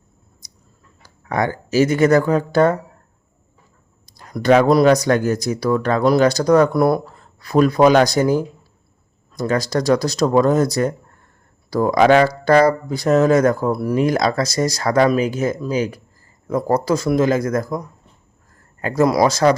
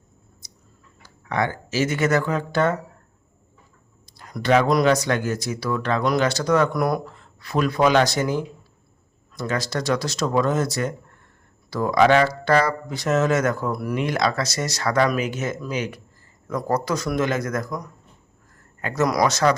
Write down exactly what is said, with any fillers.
আর এইদিকে দেখো একটা ড্রাগন গাছ লাগিয়েছি, তো ড্রাগন গাছটাতেও এখনও ফুল ফল আসেনি, গাছটা যথেষ্ট বড় হয়েছে। তো আর একটা বিষয় হলো দেখো নীল আকাশে সাদা মেঘে মেঘ কত সুন্দর লাগছে, দেখো একদম অসাধারণ।